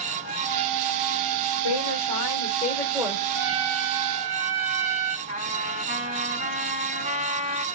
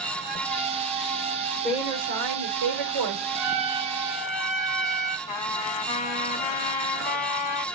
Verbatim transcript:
Rain or shine, his favorite horse.